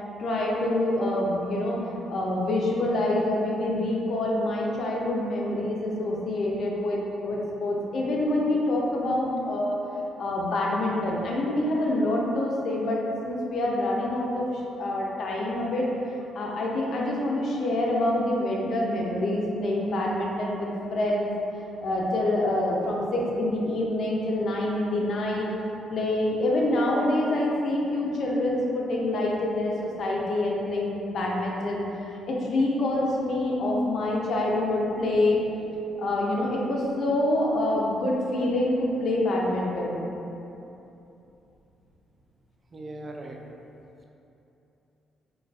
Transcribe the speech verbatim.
try to uh, you know uh, visualize or maybe recall my childhood memories associated with with sports. Even when we talk about uh, uh, badminton, I mean, we have a lot to say, but since we are running out of sh- uh, time a bit, uh, I think I just want to share about the winter memories playing badminton with friends, uh, till uh, from six in the evening till nine in the night, playing. Even nowadays, I see few children's putting light in their society and playing badminton. It recalls me of my childhood playing. Uh, you know, it was so uh, good feeling to play badminton. Yeah, right.